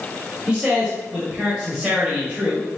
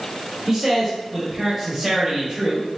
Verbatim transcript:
He says, with apparent sincerity and truth,